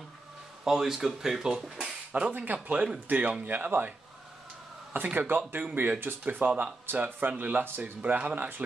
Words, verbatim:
All these good people. I don't think I've played with De Jong yet, have I? I think I got Doumbia just before that uh, friendly last season, but I haven't actually